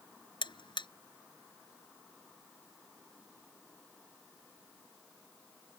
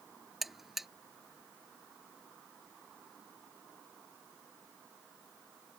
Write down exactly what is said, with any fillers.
(no speech)